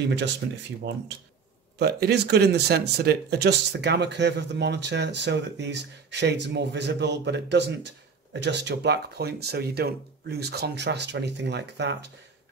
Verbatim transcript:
adjustment if you want. But it is good in the sense that it adjusts the gamma curve of the monitor so that these shades are more visible, but it doesn't adjust your black point so you don't lose contrast or anything like that.